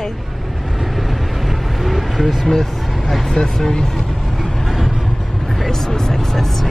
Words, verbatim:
Christmas accessories. Christmas accessories.